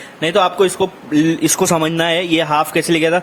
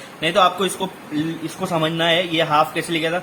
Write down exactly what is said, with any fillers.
नहीं तो आपको इसको इसको समझना है ये हाफ कैसे लिखा था।